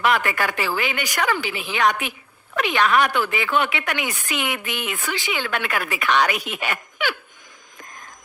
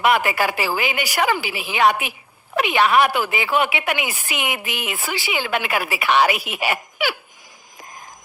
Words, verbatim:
बातें करते हुए इन्हें शर्म भी नहीं आती। और यहाँ तो देखो कितनी सीधी सुशील बनकर दिखा रही है।